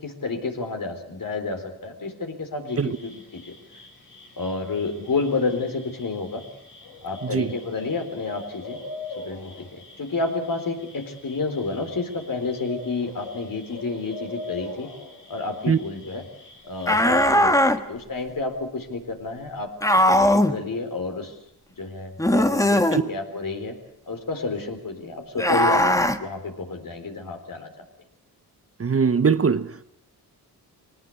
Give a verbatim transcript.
किस तरीके से वहाँ जा स जाया जा सकता है, तो इस तरीके से आप जीके बिल्कुल। उपयुक्त कीजिए। और गोल बदलने से कुछ नहीं होगा, आप जी। तरीके बदलिए, अपने आप चीज़ें सुदृढ़ होती हैं। क्योंकि आपके पास एक एक्सपीरियंस होगा ना उस चीज़ का पहले से ही कि आपने ये चीज़ें, ये चीज़ें करी थी और आपकी हुँ। गोल जो है अ, सक्सेस हो गई थी। तो उस टाइम पे आपको कुछ नहीं करना है, आप तरीके बदलिए और उस जो है दिक्कत क्या हो रही है और उसका सॉल्यूशन खोजिए। आप स्वतः ही आप वहाँ पे पहुँच जाएँगे जहाँ आप जाना चाहते हैं। हुँ, बिल्कुल।